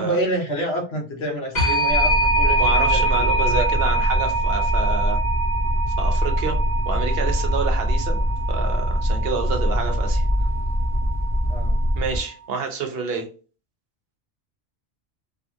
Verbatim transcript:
وايه اللي يخليها اصلا انت تعمل ايس كريم وهي اصلا كل ما اعرفش معلومه زي كده عن حاجه في في في افريقيا، وامريكا لسه دوله حديثه، فعشان كده قلت هتبقى حاجه في اسيا. اه ماشي، واحد صفر ليه.